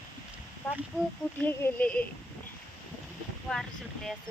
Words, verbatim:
बापू कुठे गेले? वार सुटले असं